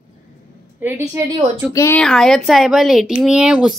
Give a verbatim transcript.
Ready shady हो चुके हैं। आयत साहिबा लेटी हुई हैं,